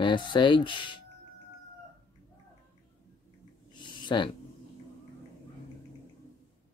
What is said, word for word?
Message sent.